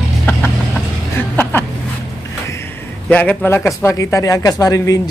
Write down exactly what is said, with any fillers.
Yagat malakas pa kita ni Angkas Marin Vinjo.